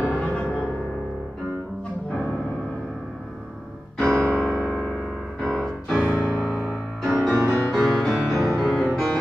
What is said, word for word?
(no speech)